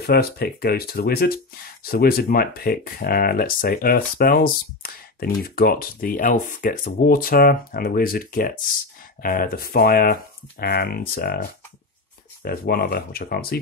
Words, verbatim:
first pick goes to the wizard. So the wizard might pick, uh, let's say, earth spells. Then you've got the elf gets the water, and the wizard gets uh, the fire, and uh, there's one other which I can't see.